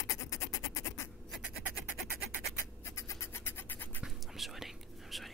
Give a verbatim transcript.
I'm sweating. I'm sweating